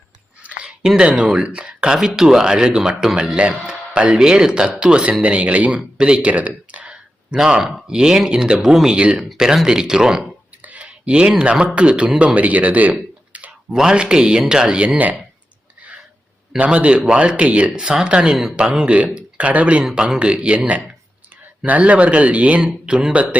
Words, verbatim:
இந்த நூல் கவித்துவ அழகு மட்டுமல்ல, பல்வேறு தத்துவ சிந்தனைகளையும் விதைக்கிறது. நாம் ஏன் இந்த பூமியில் பிறந்திருக்கிறோம்? ஏன் நமக்கு துன்பம் வருகிறது? வாழ்க்கை என்றால் என்ன? நமது வாழ்க்கையில் சாத்தானின் பங்கு, கடவுளின் பங்கு என்ன? நல்லவர்கள் ஏன் துன்பத்தை